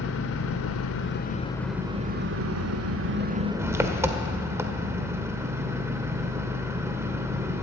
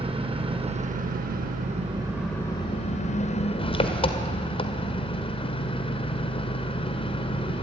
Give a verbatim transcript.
(no speech)